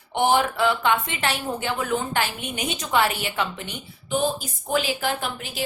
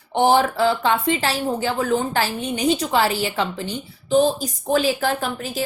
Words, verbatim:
और uh, काफ़ी time हो गया वो लोन टाइमली नहीं चुका रही है कंपनी, तो इसको लेकर कंपनी के